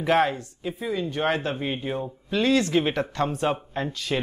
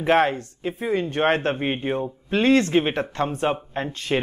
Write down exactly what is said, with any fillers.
Guys, if you enjoyed the video, please give it a thumbs up and share it.